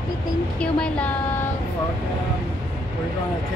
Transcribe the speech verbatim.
Thank you, my love. Welcome. We're gonna take